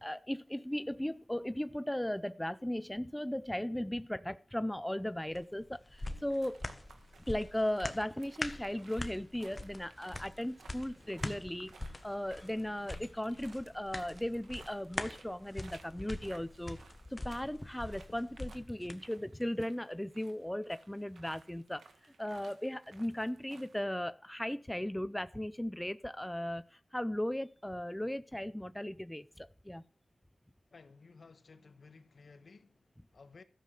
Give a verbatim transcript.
uh, if if we if you uh, if you put uh, that vaccination, so the child will be protect from uh, all the viruses. So like a vaccination child grow healthier, then uh, uh, attend schools regularly, uh, then uh, they contribute, uh, they will be uh, more stronger in the community also. So parents have responsibility to ensure the children uh, receive all recommended vaccines. Uh, uh, we ha- in country with a high childhood vaccination rates uh, have lower uh, lower child mortality rates. Yeah. Fine, you have stated very clearly a way